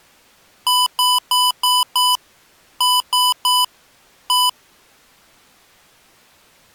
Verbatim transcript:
(no speech)